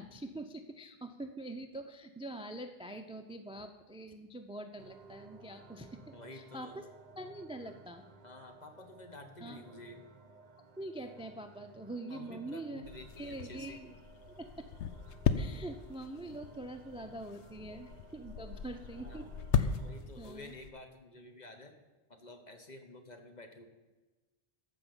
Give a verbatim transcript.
आती है मुझे और फिर मेरी तो जो हालत टाइट होती है, बाप रे! मुझे बहुत डर लगता है उनकी आँखों से। वही तो। पापा से नहीं डर लगता? हाँ, पापा तो फिर डाँटते भी हाँ, नहीं मुझे। नहीं कहते हैं पापा तो, ये मम्मी पूरा मम्मी जो कूट देती है है अच्छे से। ये मम्मी लोग थोड़ा-सा ज़्यादा होती है गब्बर सिंह। हाँ, वही तो। तो फिर हाँ, एक बार तो मुझे अभी भी याद है, मतलब ऐसे हम लोग घर में बैठे हुए